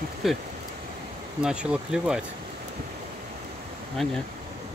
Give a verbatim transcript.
Ух ты, начало клевать. А нет.